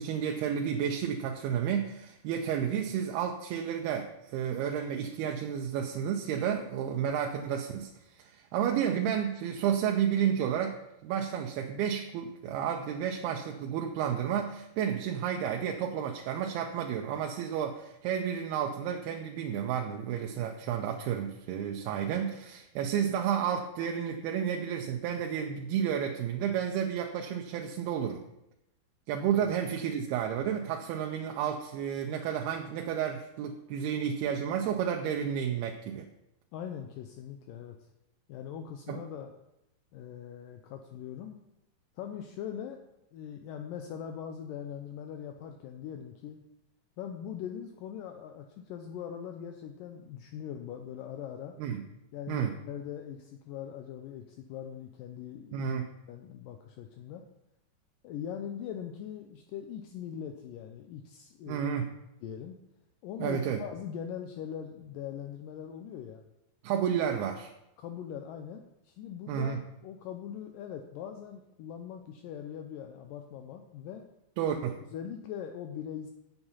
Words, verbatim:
için yeterli değil. Beşli bir taksonomi yeterli değil. Siz alt şeyleri de e, öğrenme ihtiyacınızdasınız ya da o merakındasınız. Ama diyelim ki ben e, sosyal bir bilimci olarak başlangıçtaki beş beş başlıklı gruplandırma benim için haydi haydiye toplama çıkarma çarpma diyorum. Ama siz o her birinin altında kendi bilmiyorum var mı öylesine şu anda atıyorum e, sahiden. Ya siz daha alt derinlikleri ne bilirsiniz? Ben de diyelim bir dil öğretiminde benzer bir yaklaşım içerisinde olurum. Ya burada da hemfikiriz galiba değil mi? Taksonominin alt e, ne kadar hangi ne kadarlık düzeyine ihtiyacım varsa o kadar derinliğe inmek gibi. Aynen kesinlikle evet. Yani o kısmına da e, katılıyorum. Tabii şöyle e, yani mesela bazı değerlendirmeler yaparken diyelim ki ben bu dediğiniz konuyu açıkçası bu aralar gerçekten düşünüyorum böyle ara ara. Yani hmm. nerede eksik var, acaba bir eksik var mı kendi hmm. bakış açımda. Yani diyelim ki işte X milleti yani X hmm. e, diyelim. Ondan evet, evet. bazı genel şeyler, değerlendirmeler oluyor ya. Kabuller var. Kabuller aynen. Şimdi burada hmm. o kabulü evet bazen kullanmak işe yarayabiliyor yani abartmamak ve doğru. Özellikle o birey